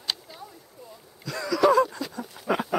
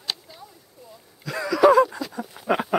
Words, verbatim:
That's always cool.